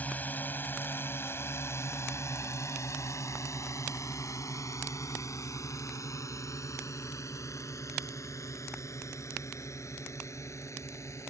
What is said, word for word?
(no speech)